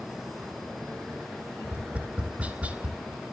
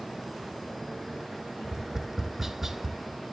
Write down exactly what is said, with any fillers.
(no speech)